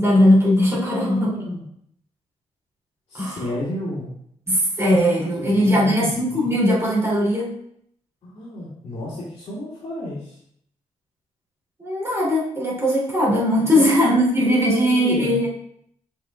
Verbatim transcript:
da gata, deixa eu parar um pouquinho. Sério? Sério, ele já ganha cinco mil de aposentadoria? Ah, nossa, o que sua avó faz? Nada, ele é aposentado há muitos anos e vive Mentira. de